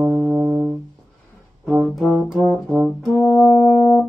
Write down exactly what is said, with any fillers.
(no speech)